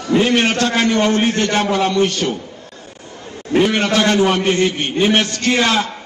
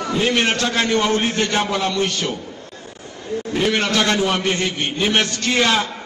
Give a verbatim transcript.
Mimi nataka niwaulize jambo la mwisho. Mimi nataka niwaambie hivi. Nimesikia